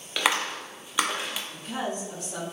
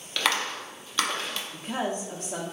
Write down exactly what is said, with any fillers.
because of some